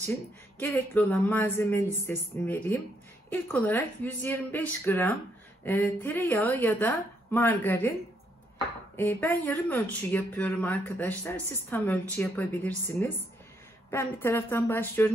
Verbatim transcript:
için gerekli olan malzeme listesini vereyim. İlk olarak yüz yirmi beş gram e, tereyağı ya da margarin. E, ben yarım ölçü yapıyorum arkadaşlar. Siz tam ölçü yapabilirsiniz. Ben bir taraftan başlıyorum.